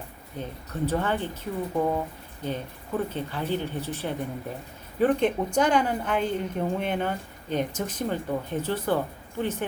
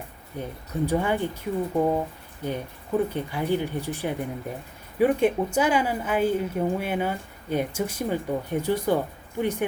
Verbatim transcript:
예, 건조하게 키우고 예, 그렇게 관리를 해 주셔야 되는데, 요렇게 옷자라는 아이일 경우에는 예, 적심을 또 해줘서 뿌리 새